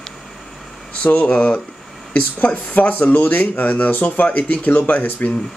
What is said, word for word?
So uh, it's quite fast loading, and uh, so far eighteen kilobyte has been